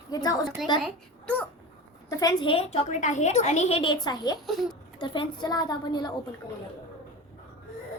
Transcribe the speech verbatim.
तू तर फ्रेंड्स हे चॉकलेट आहे आणि हे डेट्स आहे. तर फ्रेंड्स चला आता आपण याला ओपन करूया.